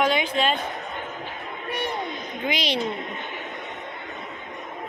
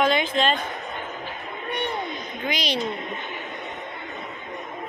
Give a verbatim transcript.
color is that? Green.